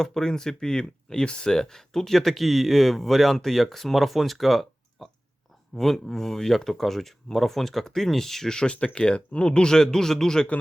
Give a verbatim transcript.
в принципі, і все. Тут є такі е, варіанти, як марафонська, в, в, як то кажуть, марафонська активність чи щось таке. Ну, дуже-дуже-дуже